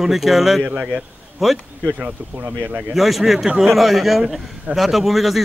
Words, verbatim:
kellett. Hogy? Kölcsön adtuk volna a mérleget. Ja, és mértük volna, igen. De hát abból még az